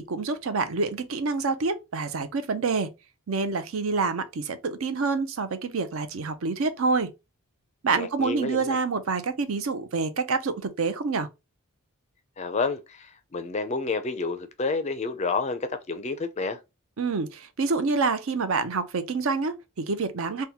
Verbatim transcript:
cũng giúp cho bạn luyện cái kỹ năng giao tiếp và giải quyết vấn đề, nên là khi đi làm á, thì sẽ tự tin hơn so với cái việc là chỉ học lý thuyết thôi. Bạn Ngạc có muốn nhiên mình đó đưa nha. ra một vài các cái ví dụ về cách áp dụng thực tế không nhở? À vâng, mình đang muốn nghe ví dụ thực tế để hiểu rõ hơn cách áp dụng kiến thức nè. Ừm, ví dụ như là khi mà bạn học về kinh doanh á, thì cái việc bán hàng